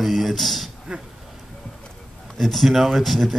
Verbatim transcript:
It's, it's you know, it's it,